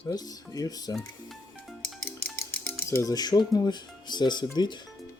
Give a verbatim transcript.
Ось і все. Все защелкнулось, все сидить.